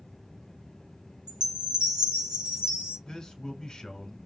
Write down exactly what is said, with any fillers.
This will be shown